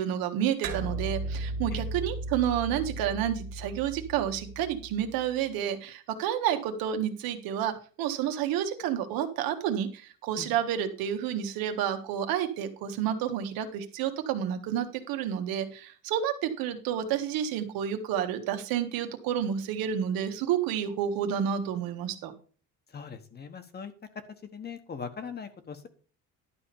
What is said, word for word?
のが見えてたので、もう逆にその何時から何時って作業時間をしっかり決めた上で、わからないことについては、もうその作業時間が終わった後に、こう調うん。べるっていう風にすれば、こうあえてこうスマートフォン開く必要とかもなくなってくるので、そうなってくると私自身こうよくある脱線っていうところも防げるので、すごくいい方法だなと思いました。そうですね。ま、そういった形でね、こうわからないことをす